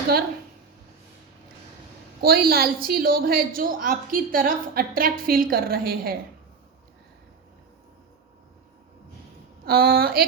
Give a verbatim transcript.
कर कोई लालची लोग हैं जो आपकी तरफ अट्रैक्ट फील कर रहे हैं। एक